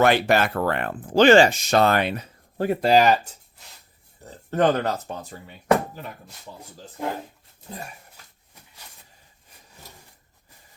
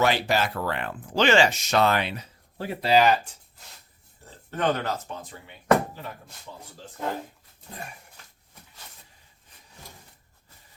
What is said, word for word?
right back around. Look at that shine. Look at that. No, they're not sponsoring me. They're not going to sponsor this.